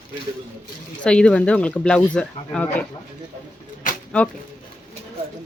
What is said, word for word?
So இது வந்து உங்களுக்கு ப்ளவுஸு. Okay okay